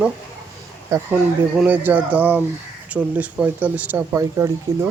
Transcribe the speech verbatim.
এখন বেগুনের যা দাম চল্লিশ পঁয়তাল্লিশ টাকা পাইকারি কিলো।